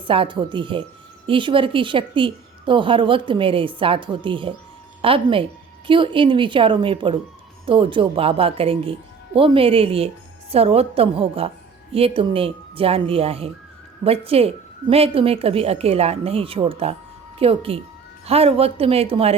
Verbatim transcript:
साथ होती है। ईश्वर की शक्ति तो हर वक्त मेरे साथ होती है। अब मैं क्यों इन विचारों में पड़ूं? तो जो बाबा करेंगे वो मेरे लिए सर्वोत्तम होगा, ये तुमने जान लिया है। बच्चे, मैं तुम्हें कभी अकेला नहीं छोड़ता, क्योंकि हर वक्त मैं तुम्हारे